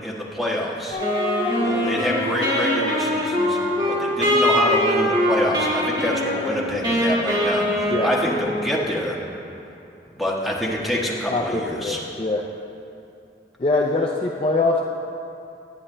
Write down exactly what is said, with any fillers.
in the playoffs. They'd have great regular seasons, but they didn't know how to win in the playoffs. And I think that's where Winnipeg is at right now. Yeah. I think they'll get there, but I think it takes a couple of years. Yeah. Yeah, you're going to see playoffs.